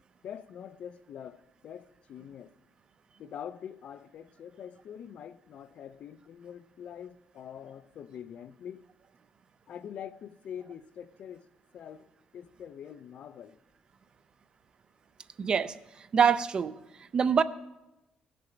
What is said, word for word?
That's not just luck, that's genius. Without the architecture, the story might not have been immortalized or so brilliantly. I do like to say the structure itself is the real marvel. Yes, that's true. The, but